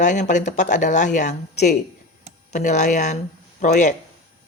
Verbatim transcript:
Yang paling tepat adalah yang C, penilaian proyek.